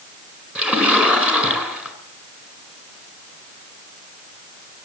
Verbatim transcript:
(no speech)